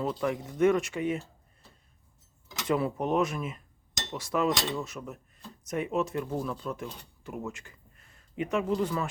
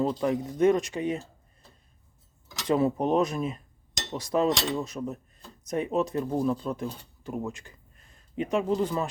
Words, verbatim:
Ось так дирочка є в цьому положенні. Поставити його, щоб цей отвір був напроти трубочки. І так буду змащувати.